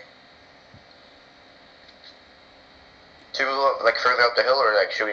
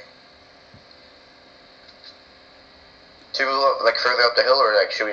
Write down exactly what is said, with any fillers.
To like further up the hill, or like should we